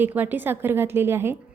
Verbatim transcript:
एक वाटी साखर घातलेली आहे.